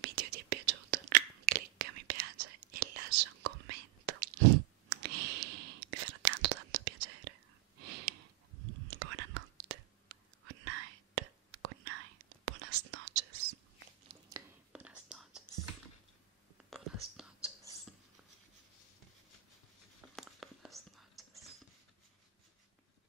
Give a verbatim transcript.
video ti è piaciuto, clicca mi piace e lascia un commento, mi farà tanto tanto piacere. Buonanotte, good night, good night, buenas noches, buenas noches, buenas noches, buenas noches.